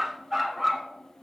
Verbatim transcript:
(no speech)